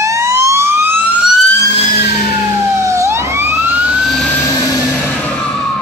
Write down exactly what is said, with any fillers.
(no speech)